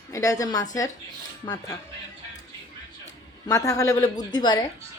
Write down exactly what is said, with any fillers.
এটা হচ্ছে মাছের মাথা। মাথা খেলে বলে বুদ্ধি বাড়ে।